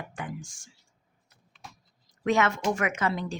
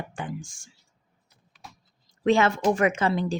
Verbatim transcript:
acceptance. We have overcoming